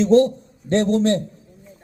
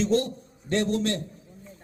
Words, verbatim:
그리고 내 몸에